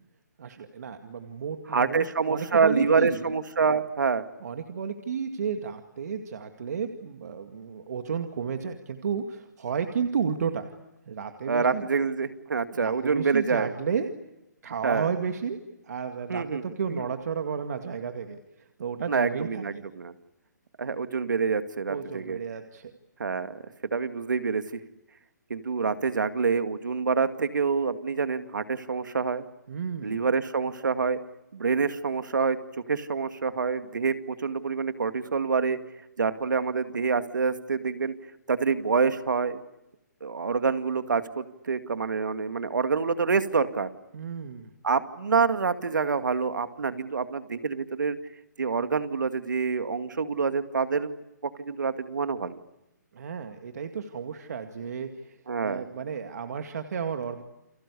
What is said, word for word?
আসলে না বা মোট মানে হার্টের অনেকে সমস্যা, বলে কি লিভারের সমস্যা হ্যাঁ। অনেকে বলে কি যে রাতে জাগলে বা ওজন কমে যায়। কিন্তু হয় কিন্তু উল্টোটা। রাতে আ বেশি রাতে জেগে যে আচ্ছা রাতে ওজন বেশি বেড়ে যায়। জাগলে খাওয়া হ্যাঁ। হয় বেশি। আর হুম, রাতে হুম, তো হুম। কেউ নড়াচড়া করে না জায়গা থেকে। তো ওটা না জমেই একদমই না, থাকে। একদম না। হ্যাঁ, ওজন বেড়ে যাচ্ছে রাতে ওজন জেগে। বেড়ে যাচ্ছে। হ্যাঁ, সেটা আমি বুঝতেই পেরেছি। কিন্তু রাতে জাগলে ওজন বাড়ার থেকেও আপনি জানেন হার্টের সমস্যা হয়, হুম, লিভারের সমস্যা হয়, ব্রেনের সমস্যা হয়, চোখের সমস্যা হয়, দেহে প্রচণ্ড পরিমাণে কর্টিসল বাড়ে। যার ফলে আমাদের দেহে আস্তে, আস্তে দেখবেন তাড়াতাড়ি বয়স হয়। অর্গানগুলো কাজ করতে কা মানে মানে মানে অর্গানগুলো তো রেস্ট দরকার। হুম, আপনার রাতে জাগা ভালো আপনার, কিন্তু আপনার দেহের ভেতরের যে অর্গানগুলো আছে, যে অংশগুলো আছে তাদের পক্ষে কিন্তু রাতে ঘুমানো ভালো। হ্যাঁ, এটাই তো সমস্যা যে অ্যা হ্যাঁ, মানে আমার সাথে আমার অর